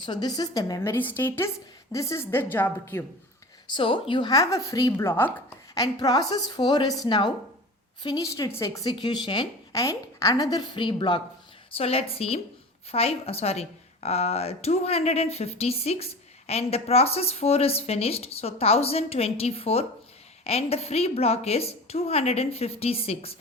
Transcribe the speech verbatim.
So this is the memory status. This is the job queue. So you have a free block and process four is now finished its execution and another free block. So let's see, five uh, sorry uh, two hundred fifty-six and the process four is finished, so one thousand twenty-four, and the free block is two hundred fifty-six.